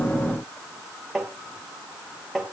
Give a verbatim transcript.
(no speech)